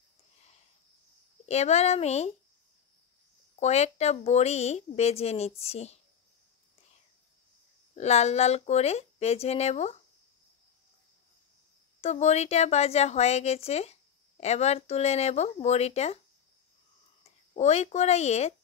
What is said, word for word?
এবার আমি কয়েকটা বড়ি ভেজে নিচ্ছি, লাল লাল করে ভেজে নেব। তো বড়িটা ভাজা হয়ে গেছে, এবার তুলে নেব বড়িটা। ওই কড়াইয়ে